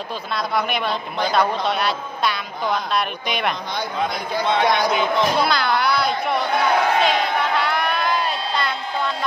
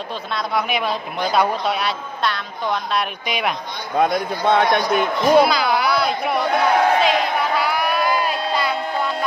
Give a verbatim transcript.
ตัวสนามของเนี่ยจะมือตาหัวต่อยไอ้ตามตัวได้หรือเตะป่ะมาเลยจะมาใจดีมาไอ้โจทย์สี่มาท้ายตามตัว